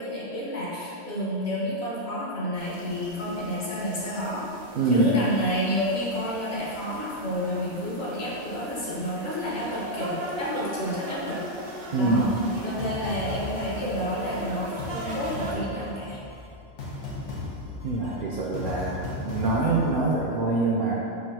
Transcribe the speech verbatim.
Để biết là, ừm, nếu như con khó ở phần này thì con phải làm sao, làm sao đó. Chứ Ừm. đằng này nhiều khi con nó đã khó học rồi mà mình cứ gượng ép nữa, thật sự nó rất là áp lực, kiểu, áp lực chồng chất áp lực. Đó, Ừm. cho nên là em thấy điều đó là nó không tốt một tí nào cả. Nhưng mà thiệt sự là nói nói vậy thôi nhưng mà